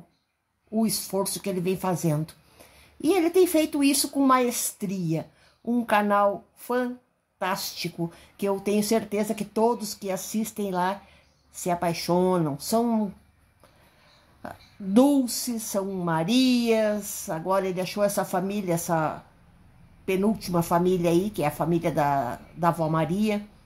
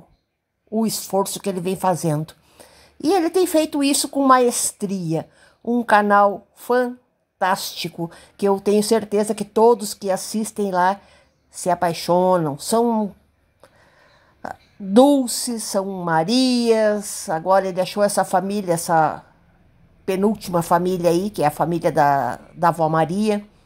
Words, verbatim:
o esforço que ele vem fazendo. E ele tem feito isso com maestria. Um canal fantástico, que eu tenho certeza que todos que assistem lá se apaixonam. São Dulces, são Marias. Agora ele achou essa família, essa penúltima família aí, que é a família da, da avó Maria.